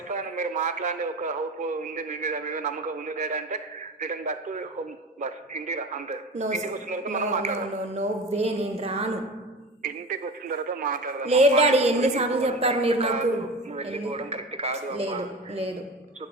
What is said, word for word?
మీరు మాట్లాడే ఒక హోప్ ఉంది మీ మీద, మీ మీద నమ్మకం ఉంది డాడీ అంటే return back to home bus ఇంటికి రా అంతే. ఇంటికి వచ్చిన తర్వాత మనం మాట్లాడదాం. నో వే, నేను రాను. ఇంటికి వచ్చిన తర్వాత మాట్లాడదాం. లేదు డాడీ, ఎన్నిసార్లు చెప్పారు మీరు నాకు? వెళ్ళిపోవడం కరెక్ట్ కాదు. లేదు లేదు